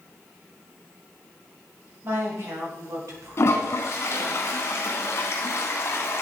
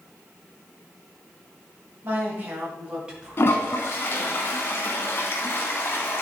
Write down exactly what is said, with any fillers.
My account looked pretty.